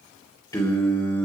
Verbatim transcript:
Do